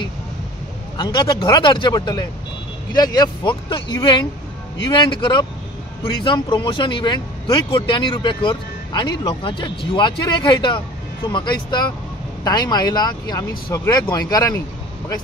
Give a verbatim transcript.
हांकां आतां घरा धाडचें पडटलें, कित्याक हे फक्त इव्हेंट इव्हेंट करप, टुरिजम प्रमोशन इव्हेंट, थंय कोट्यांनी रुपया खर्च आनी लोकांच्या जिवाचेर हे खेळटा. सो म्हाका दिसता टायम आयला की आमी सगळे गोंयकारांनी